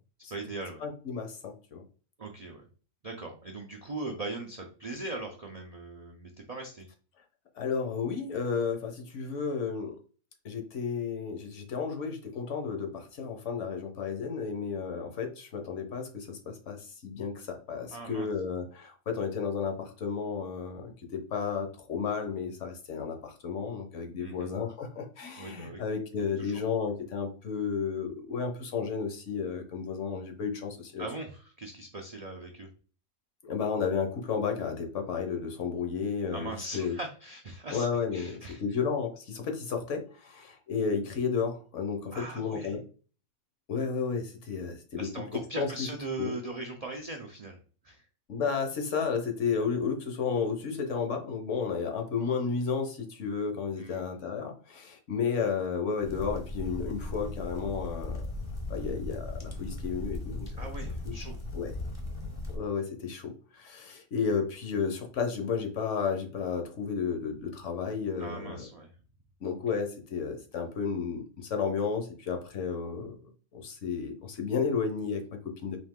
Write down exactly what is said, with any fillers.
C'est pas C'était idéal, ouais. un climat sain, tu vois? OK, ouais. D'accord et donc du coup, heu, Bayonne, ça te plaisait alors quand même, heu, mais tu es pas resté? Alors oui, heu, enfin si tu veux, hem, j'étais j'é j'étais enjoué, j'étais content de de partir enfin de la région parisienne et mais, heu, en fait, je m'attendais pas à ce que ça se passe pas si bien que ça. Parce Ah que, mince. heu, en fait, on était dans un appartement, heu, qui était pas trop mal, mais ça restait un appartement, donc avec des Mmh mh. voisins, Oui, bah, oui, avec, heu, des toujours. gens qui étaient un peu, ouais, un peu sans gêne aussi, heu, comme voisins. J'ai pas eu de chance aussi Ah là-dessus. bon? Qu'est-ce qui se passait là avec eux? Eh bah, on avait un couple en bas qui arrêtait pas pareil de de s'embrouiller, Ah heu, jusque mince. Ah ouais, c'est ouais, mais c'était violent, hein, parce qu'ils en fait, ils sortaient et heu, ils criaient dehors, donc en fait, tout le Ah monde ouais! entendait. Ouais, ouais, ouais, c'était, heu, c'était Ah, le c'était couple encore pire que expansif, ceux si tu de veux. de région parisienne, au final? Bah, c'est ça, là, c'était au lieu au lieu que ce soit en au-dessus, c'était en bas, donc bon, on avait un peu moins de nuisances, si tu veux, quand ils étaient à l'intérieur, mais heu, ouais, ouais, dehors et puis une une fois carrément, heu, bah, il y a il y a la police qui est venue et tout, donc Ah heu, ouais, oui, chaud. ouais. Ouais, ouais, c'était chaud et heu, puis, heu, sur place, j'ai moi, j'ai pas j'ai pas trouvé de de de travail, Ah heu, mince, ouais. donc OK. ouais, c'était, heu, c'était un peu une une sale ambiance et puis après, heu, on s'est on s'est bien éloignés avec ma copine.